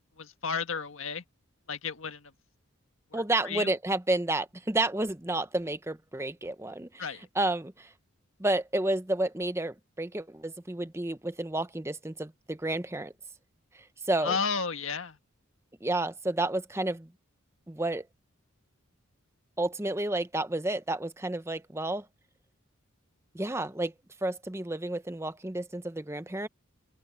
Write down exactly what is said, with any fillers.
was farther away, like it wouldn't have. Well, that wouldn't have been that. That was not the make or break it one. Right. Um, but it was the what made or break it was we would be within walking distance of the grandparents. So. Oh yeah. Yeah. So that was kind of what. Ultimately, like that was it. That was kind of like, well. Yeah, like for us to be living within walking distance of the grandparents.